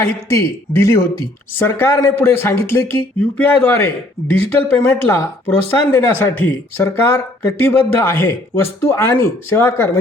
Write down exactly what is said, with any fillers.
माहिती दिली होती. सरकारने पुढे सांगितले की युपीआय द्वारे डिजिटल पेमेंटला प्रोत्साहन देण्यासाठी सरकार कटिबद्ध आहे. वस्तू आणि सेवा कर